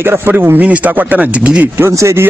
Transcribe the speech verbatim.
igara fari bu minister kwa kana digiri don't say